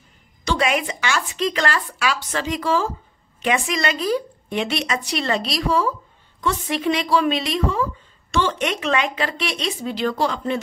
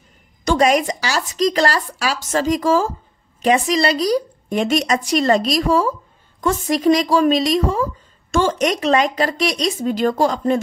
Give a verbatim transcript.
तो गाइज आज की क्लास आप सभी को कैसी लगी? यदि अच्छी लगी हो, कुछ सीखने को मिली हो तो एक लाइक करके इस वीडियो को अपने